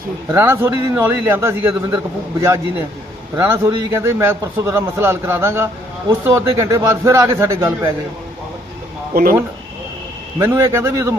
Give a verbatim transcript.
ਰਾਣਾ ਸੋਢੀ ਦੀ knowledge ਲਿਆਂਦਾ ਸੀਗਾ ਦਵਿੰਦਰ ਕਪੂਰ ਬਜਾਜ ਜੀ ਨੇ। ਰਾਣਾ ਸੋਢੀ ਜੀ ਕਹਿੰਦੇ ਮੈਂ ਪਰਸੋਂ ਤੁਹਾਡਾ ਮਸਲਾ ਹੱਲ ਕਰਾ ਦਾਂਗਾ। ਉਸ ਤੋਂ ਅੱਧੇ ਘੰਟੇ ਬਾਅਦ ਫਿਰ ਆ ਕੇ ਸਾਡੇ ਗੱਲ ਪੈ ਗਏ। ਹੁਣ ਮੈਨੂੰ ਇਹ ਕਹਿੰਦੇ ਵੀ